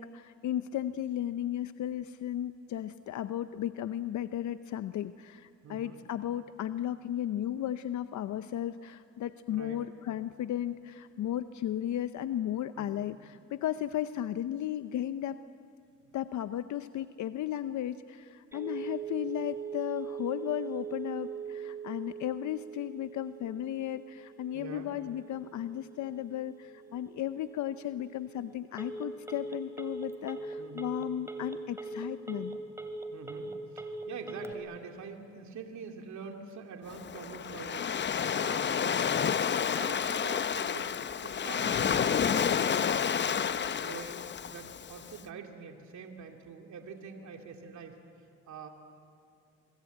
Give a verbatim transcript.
Instantly learning a skill isn't just about becoming better at something. It's Mm-hmm. about unlocking a new version of ourselves that's more Right. confident, more curious, and more alive. Because if I suddenly gained the, the power to speak every language, and I had feel like the whole world opened up, and every street become familiar, and every Yeah. voice become understandable, and every culture become something I could step into with a warmth and excitement. Mm-hmm. Yeah, exactly. And if I instantly learned s- advanced language like where that also guides me at the same time through everything I face in life. Uh,